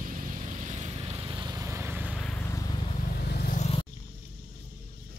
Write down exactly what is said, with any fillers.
(no speech)